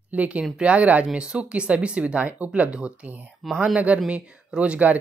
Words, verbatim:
लेकिन प्रयागराज में सुख की सभी सुविधाएं उपलब्ध होती हैं। महानगर में रोजगार